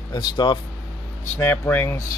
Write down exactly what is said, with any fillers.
and stuff. Snap rings,